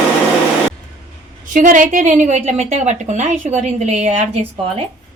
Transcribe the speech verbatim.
Sugar అయితే నేను ఇట్లా మెత్తగా పట్టుకున్నా. ఈ షుగర్ ఇందులో యాడ్ చేసుకోవాలి.